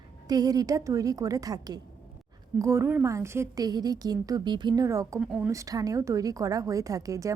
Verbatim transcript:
তেহেরিটা তৈরি করে থাকে। গরুর মাংসের তেহেরি কিন্তু বিভিন্ন রকম অনুষ্ঠানেও তৈরি করা হয়ে থাকে। যেমন